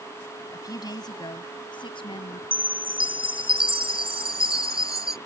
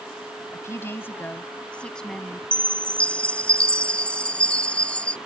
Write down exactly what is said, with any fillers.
A few days ago, six men